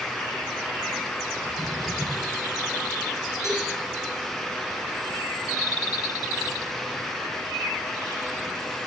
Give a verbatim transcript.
(no speech)